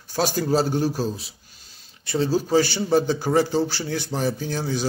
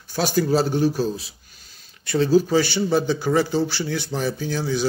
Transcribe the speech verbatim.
Fasting blood glucose. Actually, good question, but the correct option is, my opinion, is